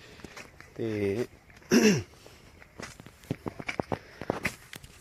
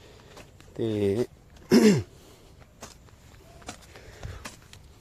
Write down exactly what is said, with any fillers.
ਤੇ